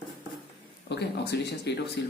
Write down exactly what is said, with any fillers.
Okay, oxidation state of silver